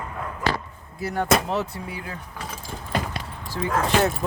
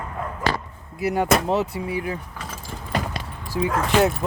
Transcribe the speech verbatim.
Getting out the multimeter so we can check